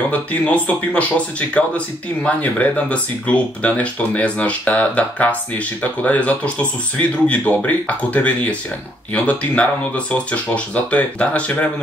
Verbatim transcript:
Onda ti non stop imaš osjećaj kao da si ti manje vredan, da si glup, da nešto ne znaš, da, da kasniš i tako dalje, zato što su svi drugi dobri, ako tebe nije sjajno. I onda ti naravno da se osjećaš loše. Zato je danas je vremenu